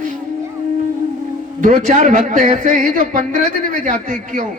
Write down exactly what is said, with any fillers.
दो चार भक्त ऐसे हैं जो पंद्रह दिन में जाते, क्यों?